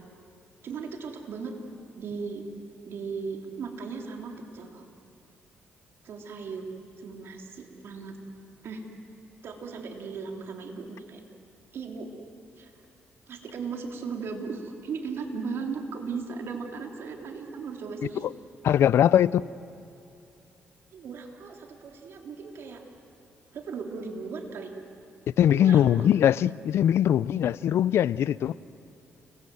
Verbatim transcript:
Cuman itu cocok banget di di makanya sama pecel pecel sayur sama nasi hangat. Hmm, itu aku sampai bilang sama ibu kayak, ibu pasti kamu masuk surga bu, ini enak banget kok bisa ada makanan saya tadi, kamu harus coba sih. Itu harga berapa itu? Murah kok, satu porsinya mungkin kayak berapa, dua puluh ribuan kali. Itu yang bikin rugi gak sih? Itu yang bikin rugi gak sih? Rugi anjir itu.